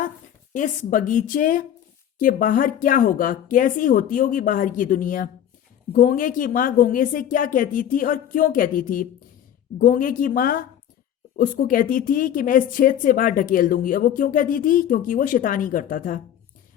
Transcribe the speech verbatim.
इस बगीचे के बाहर क्या होगा, कैसी होती होगी बाहर की दुनिया। घोंगे की माँ घोंगे से क्या कहती थी और क्यों कहती थी। घोंगे की माँ उसको कहती थी कि मैं इस छेद से बाहर ढकेल दूंगी, और वो क्यों कहती थी, क्योंकि वो शैतानी करता था।